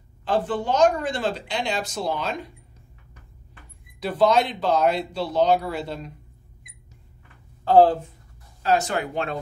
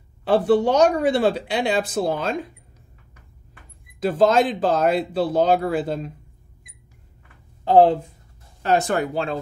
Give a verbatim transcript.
of the logarithm of n epsilon divided by the logarithm of, uh, sorry, one over